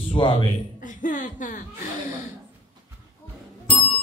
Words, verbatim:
Suave.